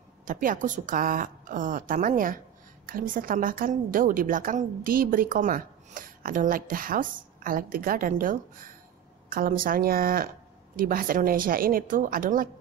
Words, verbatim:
tapi aku suka uh, tamannya. Kalian bisa tambahkan though di belakang, diberi koma. I don't like the house, I like the garden though. Kalau misalnya di bahasa Indonesia ini tuh I don't like